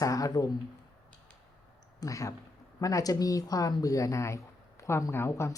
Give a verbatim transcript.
ษาอารมณ์นะครับมันอาจจะมีความเบื่อหน่ายความเหงาความ